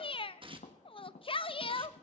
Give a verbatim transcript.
here. We'll kill you.